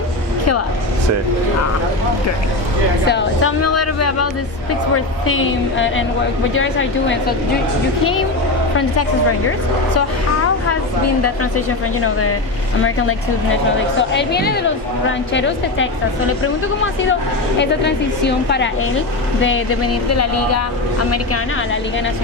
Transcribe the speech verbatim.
Killer. Sí. Ah, great. So tell me a little bit about this Pittsburgh theme and, and what, what you guys are doing. So you, you came from the Texas Rangers. So how has been that transition from, you know, the American League to the National League? So él viene de los Rancheros de Texas. So le pregunto cómo ha sido esa transición para él de, de venir de la Liga Americana a la Liga Nacional.